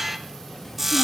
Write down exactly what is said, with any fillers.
(no speech)